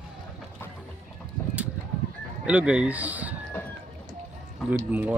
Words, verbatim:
Hello guys, good morning.